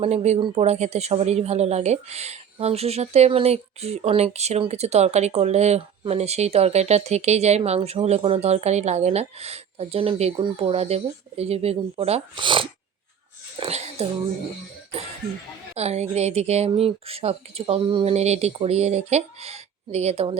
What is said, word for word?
মানে বেগুন পোড়া খেতে সবারই ভালো লাগে। মাংসর সাথে মানে অনেক সেরকম কিছু তরকারি করলে মানে সেই তরকারিটা থেকেই যায়, মাংস হলে কোনো তরকারি লাগে না, তার জন্য বেগুন পোড়া দেব। এই যে বেগুন পোড়া। তো আর এদিকে আমি সব কিছু কম মানে রেডি করিয়ে রেখে এদিকে তোমাদের